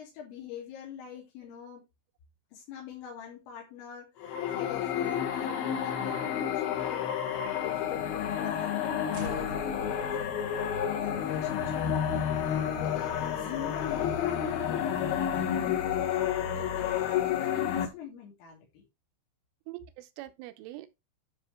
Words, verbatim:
just a behavior like, you know, snubbing a one partner for your phone and pulling their emotional uh, behavior in the relationship. They are absolutely impractical and they are like an investment mentality. Yes, definitely.